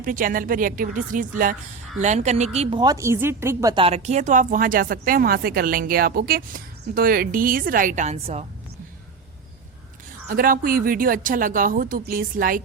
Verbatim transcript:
अपने चैनल पे reactivity series learn करने की बहुत इजी ट्रिक बता रखी है, तो आप वहां जा सकते हैं, वहां से कर लेंगे आप। ओके, तो डी इज राइट आंसर। अगर आपको ये वीडियो अच्छा लगा हो तो प्लीज लाइक